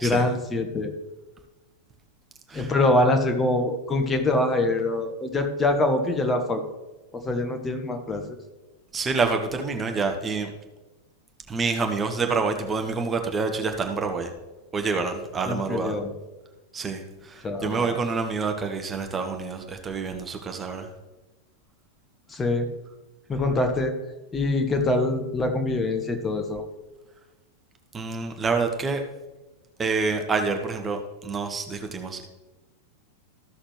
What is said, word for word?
Gran siete. Pero van a ser como, ¿con quién te vas a ir? ¿O ya, ya acabó que ya la facu? O sea, ya no tienen más clases. Sí, la facu terminó ya. Y mis amigos de Paraguay, tipo de mi convocatoria, de hecho ya están en Paraguay. Hoy llegaron a la ¿En madrugada. serio? Sí. Yo me voy Chao. con un amigo de acá que dice en Estados Unidos. Estoy viviendo en su casa ahora. Sí, me contaste. ¿Y qué tal la convivencia y todo eso? Mm, la verdad que eh, ayer, por ejemplo, nos discutimos